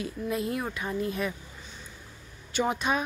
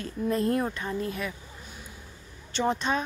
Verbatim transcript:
नहीं उठानी है। चौथा,